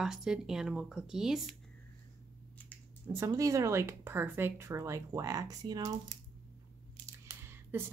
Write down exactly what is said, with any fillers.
frosted animal cookies. And some of these are like perfect for like wax, you know.